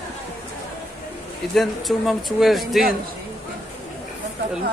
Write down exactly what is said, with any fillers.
إذا نتوما متواجدين